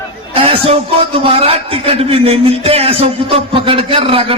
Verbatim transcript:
ऐसों को दोबारा टिकट भी नहीं मिलते, ऐसों को तो पकड़ कर रगड़